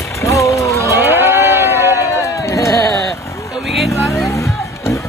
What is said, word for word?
Oh!